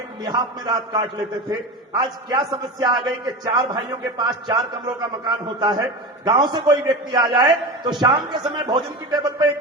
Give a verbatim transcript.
लिहाफ में रात काट लेते थे। आज क्या समस्या आ गई कि चार भाइयों के पास चार कमरों का मकान होता है। गांव से कोई व्यक्ति आ जाए तो शाम के समय भोजन की टेबल पे